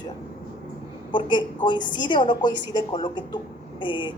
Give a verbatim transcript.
porque coincide o no coincide con lo que tú eh,